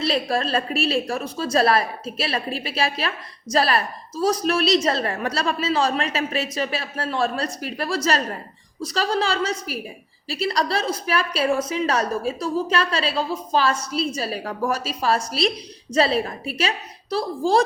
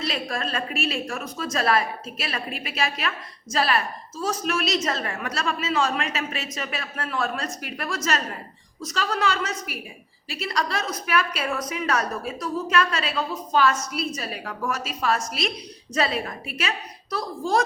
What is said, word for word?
लेकर लकड़ी लेकर उसको जलाया, ठीक है, लकड़ी पे क्या किया, जलाया, तो वो स्लोली जल रहा है, मतलब अपने नॉर्मल टेम्परेचर पे, अपना नॉर्मल स्पीड पे वो जल रहा है, उसका वो नॉर्मल स्पीड है। लेकिन अगर उस पर आप केरोसिन डाल दोगे तो वो क्या करेगा, वो फास्टली जलेगा, बहुत ही फास्टली जलेगा, ठीक है। तो वो